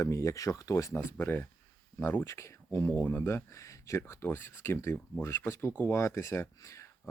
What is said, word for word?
Якщо хтось нас бере на ручки, умовно, да? Чи хтось, з ким ти можеш поспілкуватися,